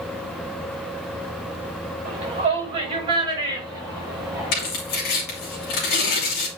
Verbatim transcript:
Oh, the humanities!